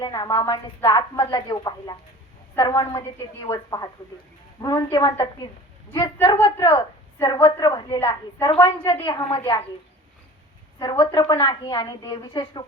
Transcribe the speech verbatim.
ना मामाने सुद्धा आतमधला देव पाहिला, सर्वांमध्ये ते देवच पाहत होते. म्हणून ते म्हणतात की जे सर्वत्र सर्वत्र भरलेलं आहे, सर्वांच्या देहामध्ये आहे, सर्वत्र पण आहे आणि देव विशेष रूप